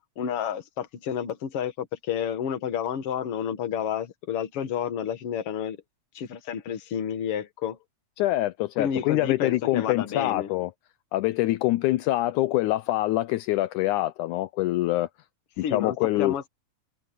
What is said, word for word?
una spartizione abbastanza equa perché uno pagava un giorno, uno pagava l'altro giorno, alla fine erano cifre sempre simili, ecco. Certo, certo. Quindi Quindi così avete penso che vada bene. ricompensato avete ricompensato quella falla che si era creata, no, quel Sì, diciamo non quel sappiamo s